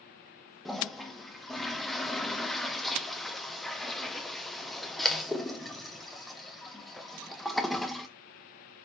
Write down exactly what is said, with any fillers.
(no speech)